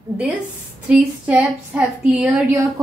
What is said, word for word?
These three steps have cleared your